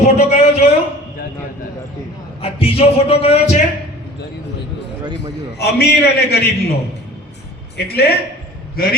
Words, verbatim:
Photo કયો જોયો? આ ત્રીજો ફોટો કયો છે? અમીર અને ગરીબનો. એટલે ગરીબ